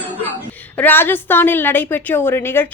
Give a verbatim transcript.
ராஜஸ்தானில் நடைபெற்ற ஒரு நிகழ்ச்சி